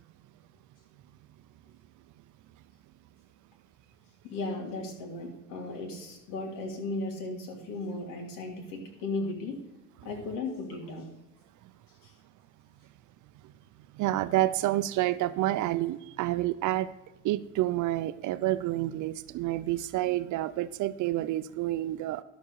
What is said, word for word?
Yeah, that's the one. Uh, it's got a similar sense of humor and scientific ingenuity. I couldn't put it down. Yeah, that sounds right up my alley. I will add it to my ever growing list. My beside uh, bedside table is growing. Uh,